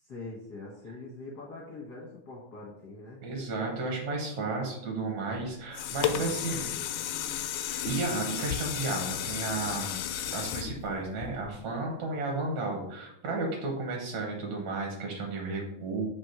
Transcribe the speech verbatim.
Sei, sei. A série Z pra dar aquele velho suporte para o time, né? Exato, eu acho mais fácil e tudo mais. Mas assim, e a questão de arma, tem a, as principais, né? A Phantom e a Vandal. Para eu que estou começando e tudo mais, questão de recurso